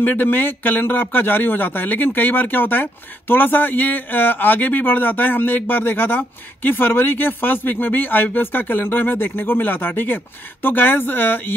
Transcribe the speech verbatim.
Mid में calendar आपका जारी हो जाता है। लेकिन कई बार क्या होता है, थोड़ा सा ये आगे भी बढ़ जाता है। हमने एक बार देखा था कि फरवरी के फर्स्ट वीक में भी आईबीपीएस का कैलेंडर हमें देखने को मिला था। ठीक है, तो गाइस